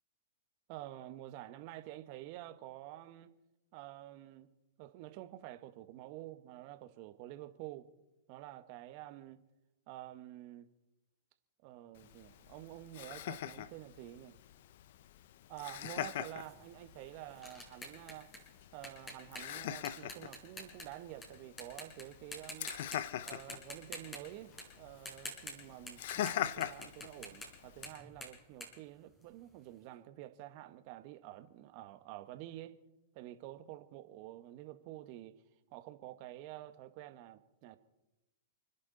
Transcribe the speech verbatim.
Ờ, Mùa giải năm nay thì anh thấy ờ, có ờ, ờ, nói chung không phải là cầu thủ của em u mà nó là cầu thủ của Liverpool. Nó là cái um, um, ờ, gì nhỉ? Ông ông người Ai Cập này ông tên là gì nhỉ? À, Mo Salah anh anh thấy là hắn ờ, ờ, hắn hắn ờ, nói chung là cũng cũng đáng nghiệp tại vì có dưới cái um, ờ, huấn luyện viên mới ấy, ờ, mà thứ nhất là anh thấy nó ổn và thứ hai nữa là nhiều khi nó vẫn còn dùng rằng cái việc gia hạn với cả đi ở ở ở và đi ấy, tại vì câu câu lạc bộ Liverpool thì họ không có cái ờ, thói quen là, là